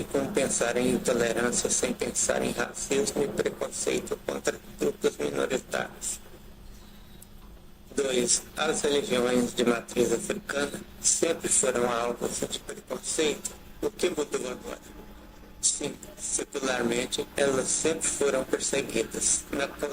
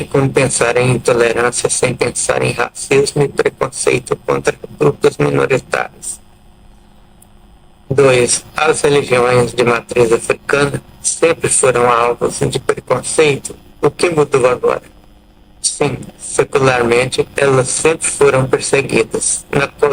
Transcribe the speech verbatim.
e como pensar em intolerância sem pensar em racismo e preconceito contra grupos minoritários. dois. As religiões de matriz africana sempre foram alvos de preconceito. O que mudou agora? Sim, secularmente, elas sempre foram perseguidas. Na